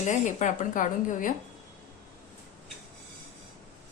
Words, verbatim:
हे पण आपण काढून घेऊया.